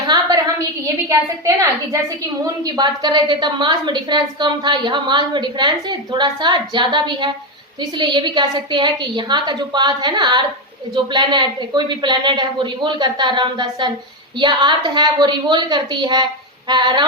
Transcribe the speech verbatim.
यहाँ पर हम ये भी कह सकते हैं ना कि जैसे कि मून की बात कर रहे थे तब मास में डिफरेंस कम था, यहाँ मास में डिफरेंस थोड़ा सा ज्यादा भी है, तो इसलिए ये भी कह सकते हैं कि यहाँ का जो पाथ है ना, अर्थ जो प्लेनेट, कोई भी प्लेनेट है वो रिवॉल्व करता है अराउंड द सन, या अर्थ है वो रिवॉल्व करती है अराउंड